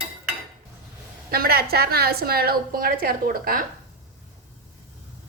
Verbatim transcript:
നമ്മുടെ അച്ചാറിന് ആവശ്യമായുള്ള ഉപ്പും കൂടെ ചേർത്ത് കൊടുക്കാം.